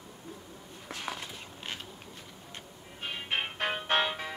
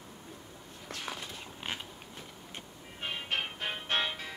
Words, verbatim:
(no speech)